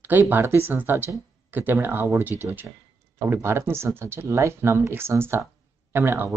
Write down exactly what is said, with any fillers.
કઈ ભારતીય સંસ્થા છે કે તેમણે આ એવોર્ડ જીત્યો છે? આપણી ભારતની સંસ્થા છે લાઈફ નામની એક સંસ્થા, એમણે આ